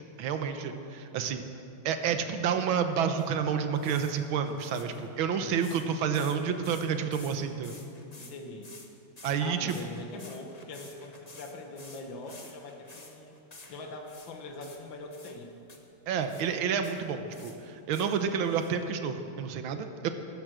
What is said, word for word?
realmente, assim, é, é tipo dar uma bazuca na mão de uma criança de cinco anos, sabe? Tipo, eu não sei o que eu tô fazendo, eu não devia ter um aplicativo tão bom assim, entendeu? Entendi. Aí, ah, tipo... É bom, porque quando você estiver aprendendo melhor, você já vai ter já vai estar familiarizado com o melhor que tem. É, ele, ele é muito bom, tipo, eu não vou dizer que ele é o melhor tempo, porque, de novo, eu não sei nada. Eu,